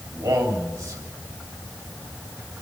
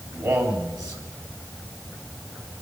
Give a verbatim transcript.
wands.